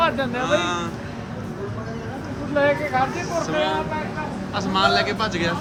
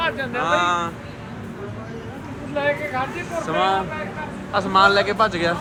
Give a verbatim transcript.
ਹਾਂ ਸਮਾਨ ਅਸਮਾਨ ਲੈ ਕੇ ਭੱਜ ਗਿਆ